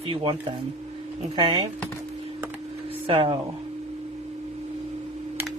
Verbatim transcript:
if you want them. Okay, so